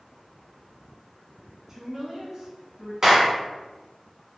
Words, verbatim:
Two millions? Three.